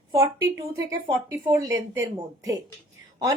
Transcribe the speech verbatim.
Forty two থেকে forty four লেন্থের মধ্যে।